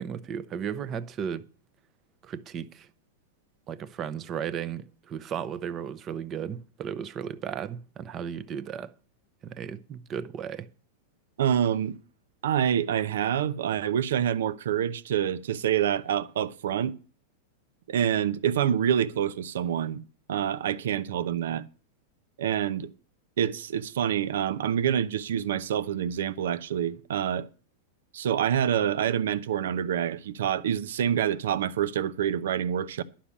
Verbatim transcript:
with you. Have you ever had to critique like a friend's writing who thought what they wrote was really good, but it was really bad? And how do you do that in a good way? Um, I I have. I wish I had more courage to to say that out up front. And if I'm really close with someone, uh, I can tell them that. And it's it's funny. Um, I'm gonna just use myself as an example, actually. Uh, so I had a I had a mentor in undergrad. He taught. He's the same guy that taught my first ever creative writing workshop.